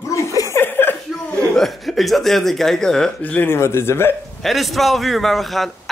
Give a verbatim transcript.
Broek! Ik zat even te kijken, hè? Is Linnie wat is erbij? Het is twaalf uur, maar we gaan